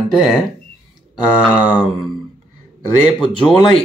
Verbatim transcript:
అంటే రేపు జూలై